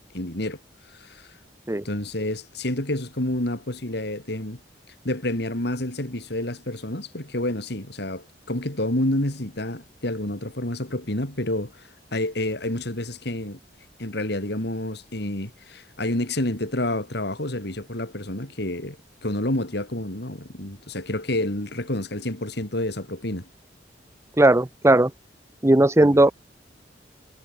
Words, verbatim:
en dinero. Sí, Entonces, siento que eso es como una posibilidad de, de- de premiar más el servicio de las personas, porque bueno, sí, o sea, como que todo el mundo necesita de alguna otra forma esa propina, pero hay, eh, hay muchas veces que en realidad, digamos, eh, hay un excelente tra- trabajo o servicio por la persona que, que uno lo motiva como, no, o sea, quiero que él reconozca el cien por ciento de esa propina. claro, claro. Y uno siendo